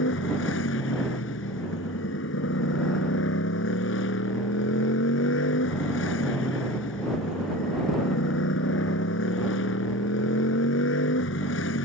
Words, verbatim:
(no speech)